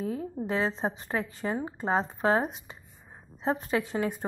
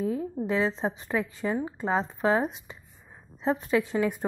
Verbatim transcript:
There is subtraction, class first. Subtraction is